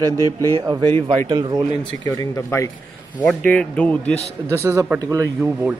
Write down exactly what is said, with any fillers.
and they play a very vital role in securing the bike. What they do, this this is a particular U-bolt.